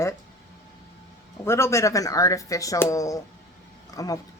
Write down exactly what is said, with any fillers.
A little bit of an artificial, almost